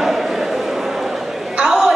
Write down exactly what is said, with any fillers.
Ahora